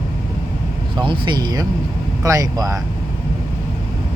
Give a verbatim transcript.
สองสี่ใกล้กว่า